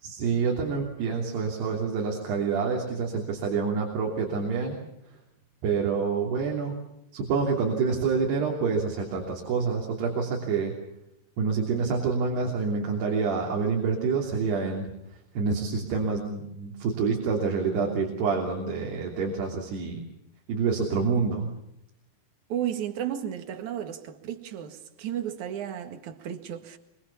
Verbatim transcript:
Sí, yo también pienso eso a veces de las caridades, quizás empezaría una propia también, pero bueno, supongo que cuando tienes todo el dinero puedes hacer tantas cosas. Otra cosa que, bueno, si tienes tantos mangas, a mí me encantaría haber invertido sería en, en esos sistemas futuristas de realidad virtual, donde te entras así y vives otro mundo. Uy, si entramos en el terreno de los caprichos, ¿qué me gustaría de capricho?